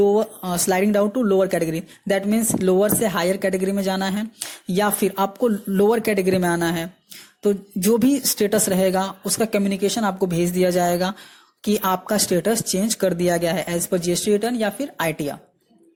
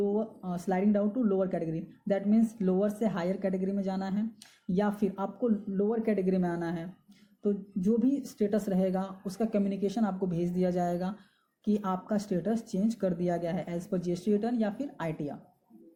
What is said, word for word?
Lower sliding down to lower category, that means lower से higher category में जाना है या फिर आपको लोअर कैटेगरी में आना है, तो जो भी स्टेटस रहेगा उसका कम्युनिकेशन आपको भेज दिया जाएगा कि आपका स्टेटस चेंज कर दिया गया है एज पर जीएसटी रिटर्न या फिर आईटीआर।